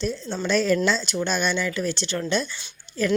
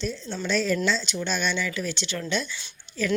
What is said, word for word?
നമ്മുടെ എണ്ണ ചൂടാകാനായിട്ട് വെച്ചിട്ടുണ്ട്. എണ്ണ